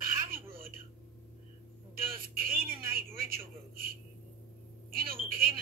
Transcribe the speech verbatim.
Hollywood does Canaanite rituals. You know who Canaanite